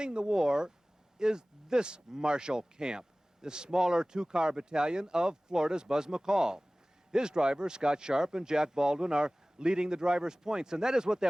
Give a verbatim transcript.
the war is this Marshall Camp, the smaller two-car battalion of Florida's Buzz McCall. His drivers, Scott Sharp and Jack Baldwin, are leading the drivers' points, and that is what that